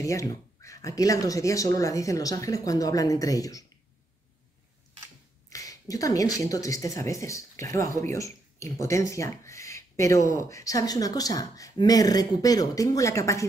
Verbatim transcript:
groserías no. Aquí las groserías solo las dicen los ángeles cuando hablan entre ellos. Yo también siento tristeza a veces, claro, agobios, impotencia, pero ¿sabes una cosa? Me recupero, tengo la capacidad